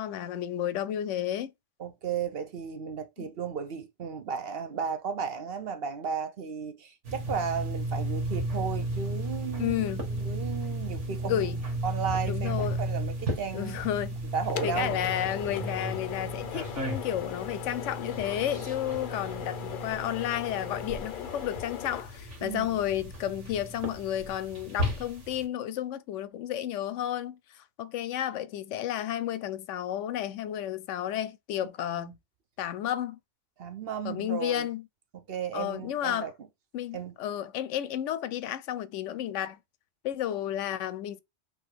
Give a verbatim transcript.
mà mà mình mời đông như thế. Ok, vậy thì mình đặt thiệp luôn, bởi vì ừ, bà bà có bạn á, mà bạn bà thì chắc là mình phải gửi thiệp thôi chứ, Ừ, chứ nhiều khi không gửi online đúng Facebook rồi. hay là mấy cái Đúng trang rồi. xã hội Với cả đâu. là người già người già sẽ thích kiểu nó phải trang trọng như thế, chứ còn đặt qua online hay là gọi điện nó cũng không được trang trọng. Và xong rồi cầm thiệp xong mọi người còn đọc thông tin nội dung các thứ nó cũng dễ nhớ hơn. Ok nhá, vậy thì sẽ là hai mươi tháng sáu này, hai mươi tháng sáu này, tiệc uh, tám mâm Thám ở mâm Minh rồi. Viên. Ok, Ờ em nhưng em mà đặt mình em ờ, em em em nốt vào đi đã, xong rồi tí nữa mình đặt. Bây giờ là mình